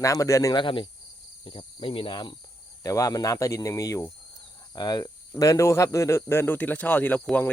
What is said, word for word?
น้ำมาเดือนหนึ่งแล้วครับนี่นี่ครับไม่มีน้ำแต่ว่ามันน้ำใต้ดินยังมีอยู่เดินดูครับเดินเดินดูทีละช่อทีละพวงเลย